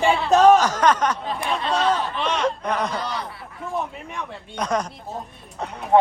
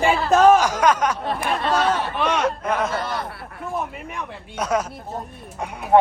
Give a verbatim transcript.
แดนเซอร์แดนเซอร์คือผมไม่แมวแบบนี้